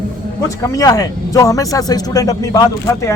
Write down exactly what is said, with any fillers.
कुछ कमियां हैं जो हमेशा से स्टूडेंट अपनी बात उठाते हैं।